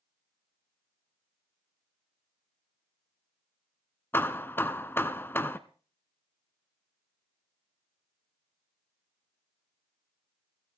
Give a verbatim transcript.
(no speech)